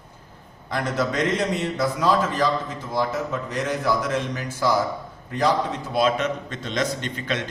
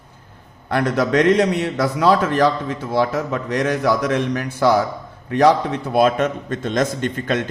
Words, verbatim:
And the beryllium does not react with water, but whereas other elements are react with water with less difficulty.